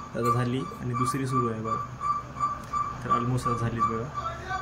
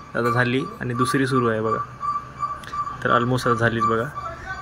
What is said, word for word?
आता झाली आणि दुसरी सुरू आहे बघा. तर ऑलमोस्ट आता झालीच बघा.